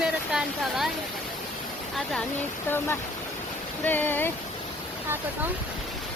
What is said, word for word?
मेरो कान्छा भाइ आज हामी यस्तोमा पुरै आएको छौँ।